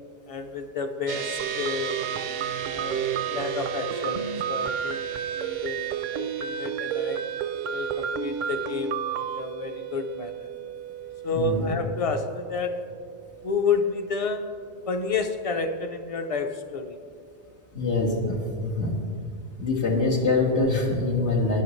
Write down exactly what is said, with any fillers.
and with the best uh, uh, plan of action. So I think he will, my teammate and I will complete the game in a very good manner. So I have to ask you that who would be the funniest character in your life story? Yes, the funniest character in my life.